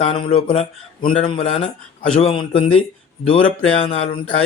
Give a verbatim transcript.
స్థానం లోపల ఉండడం వలన అశుభం ఉంటుంది, దూర ప్రయాణాలు ఉంటాయి.